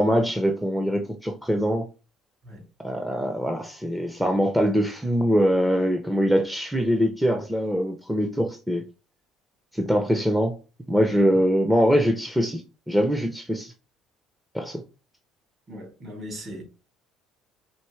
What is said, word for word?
En match, il répond, il répond toujours présent. Ouais. Euh, voilà, c'est c'est un mental de fou. Euh, et comment il a tué les Lakers là au premier tour, c'était c'était impressionnant. Moi, je, moi, en vrai, je kiffe aussi. J'avoue, je kiffe aussi, perso. Ouais. Non, mais c'est